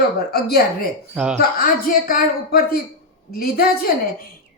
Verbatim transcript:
બરોબર અગિયાર રે તો આ જે કાર્ડ ઉપરથી લીધા છે ને